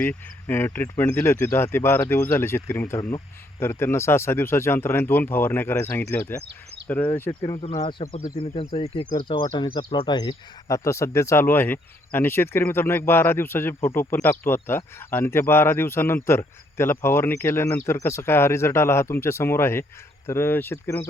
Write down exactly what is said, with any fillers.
Treatment दिली होती, दहा ते बारा दिवस झाले शेतकरी मित्रांनो. तर त्यांना सहा सहा दिवसाच्या अंतराने दोन फवारण्या करायला सांगितल्या होत्या. तर शेतकरी मित्रांनो अशा पद्धतीने त्यांचा एक एकरचा वाटाण्याचा प्लॉट आहे, आता सध्या चालू आहे. आणि शेतकरी मित्रांनो एक बारा दिवसाचे फोटो पण टाकतो आता, आणि त्या बारा दिवसानंतर त्याला फवारणी केल्यानंतर कसं काय हा रिझल्ट आला हा तुमच्या समोर आहे. तर शेतकरी